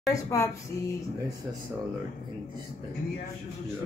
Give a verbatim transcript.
Where's Popsy? There's a solar in this bed.